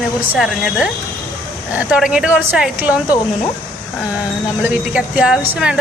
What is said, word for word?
കുറിച്ച് അറിഞ്ഞത് തുടങ്ങിയിട്ട് കുറച്ചായിട്ടുള്ളതെന്ന് തോന്നുന്നു. നമ്മൾ വീട്ടിലേക്ക് അത്യാവശ്യം വേണ്ട